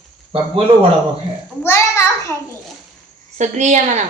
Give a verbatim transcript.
बाप बोलो वडापाव खाय वडापाव खायचे सगळी या म्हणा